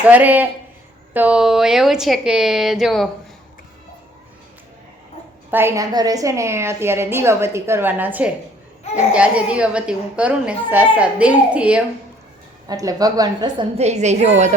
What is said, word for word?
ઘરે તો એવું છે કે જો ભાઈના ઘરે છે ને અત્યારે દીવાબત્તી કરવાના છે, કેમ કે આજે દીવાબત્તી હું કરું ને સાત સાત દિલથી એમ, એટલે ભગવાન પ્રસન્ન થઈ જાય. જોવો